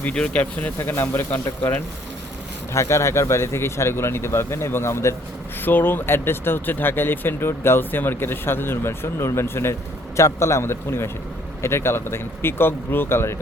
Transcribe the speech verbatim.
ভিডিওর ক্যাপশনে থাকা নাম্বারে কন্ট্যাক্ট করেন। ঢাকা ঢাকার বাইরে থেকে শাড়িগুলো নিতে পারবেন এবং আমাদের শোরুম অ্যাড্রেসটা হচ্ছে ঢাকা এলিফ্যান্ট রোড গাউসিয়া মার্কেটের সাথে নূর ম্যানশন, নূর ম্যানশনের চারতলায় আমাদের পূর্ণিমাসে। এটার কালারটা দেখেন, পিকক ব্লু কালার।